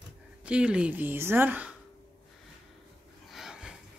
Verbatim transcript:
Телевизор.